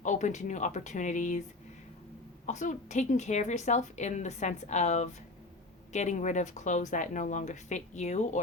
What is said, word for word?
open to new opportunities. Also taking care of yourself in the sense of getting rid of clothes that no longer fit you or